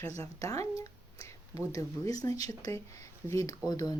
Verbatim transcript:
Завдання буде визначити від одиниці